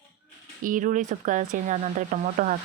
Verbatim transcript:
ಈರುಳ್ಳಿ ಸ್ವಲ್ಪ colour change ಆದ ನಂತರ ಟೊಮೊಟೊ ಹಾಕಿ